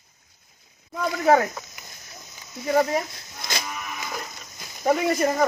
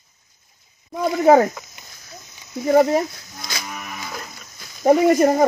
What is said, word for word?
Apa nih kare? Pikir apa ya? Lalu ngisi nangkar.